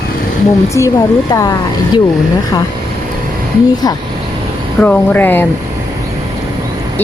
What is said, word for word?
มุมที่วารุตาอยู่นะคะนี่ค่ะโรงแรม